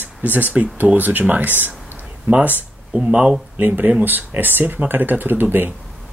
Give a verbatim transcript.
desrespeitoso demais. Mas o mal, lembremos, é sempre uma caricatura do bem.